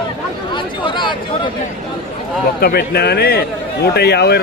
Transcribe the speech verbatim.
ఒక్క పెట్టినా కానీ నూట యాభై